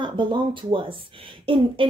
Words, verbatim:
belong to us. And, and